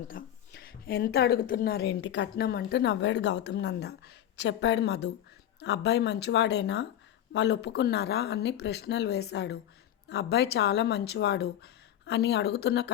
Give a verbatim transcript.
ఎంత అడుగుతున్నారేంటి కట్నం అంటూ నవ్వాడు గౌతమ్ నంద. చెప్పాడు మధు. అబ్బాయి మంచివాడేనా, వాళ్ళు ఒప్పుకున్నారా అని ప్రశ్నలు వేశాడు. అబ్బాయి చాలా మంచివాడు అని అడుగుతున్న